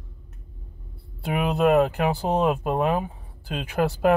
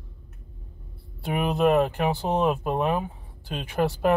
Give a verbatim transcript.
through the Council of Balaam to trespass